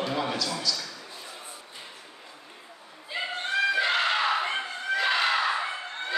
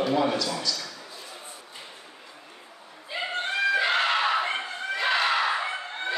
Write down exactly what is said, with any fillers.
Łamecłańska.